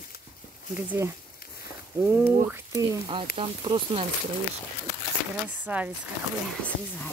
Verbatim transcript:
Где? Ух ты! А там просто, наверное, строишь. Красавец какой. Срезай.